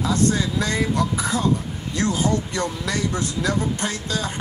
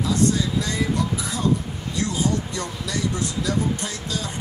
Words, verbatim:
I said name a color you hope your neighbors never paint their